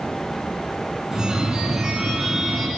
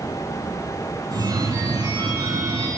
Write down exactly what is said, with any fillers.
(no speech)